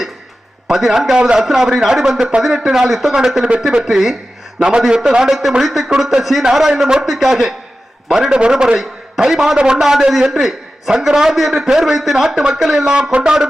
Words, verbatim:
பதினான்காவது அஸ்ராவரின் ஆடி வந்து பதினெட்டு நாள் யுத்த காண்டத்தில் வெற்றி பெற்று நமது யுத்த காண்டத்தை முடித்துக் கொடுத்த ஸ்ரீ நாராயண மூர்த்திக்காக வருடம் ஒருமுறை தை மாதம் ஒன்னாம் தேதி என்று சங்கராந்தி என்று பெயர் வைத்து நாட்டு மக்கள் எல்லாம் கொண்டாடும்